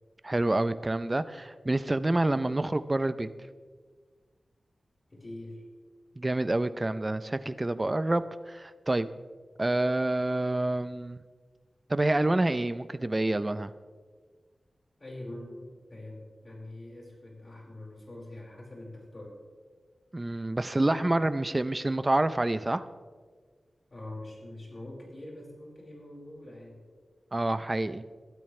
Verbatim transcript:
حلو قوي الكلام ده. بنستخدمها لما بنخرج بره البيت. كتير. جامد قوي الكلام ده، انا شكلي كده بقرب. طيب. أم... طب هي الوانها ايه؟ ممكن تبقى ايه الوانها؟ أي لون كيان، يعني أسود أحمر رصاصي على حسب أنت اختار. مم، بس الاحمر مش مش المتعارف عليه، صح؟ اه، مش مش موجود كتير بس ممكن يبقى موجود عادي. اه، حقيقي.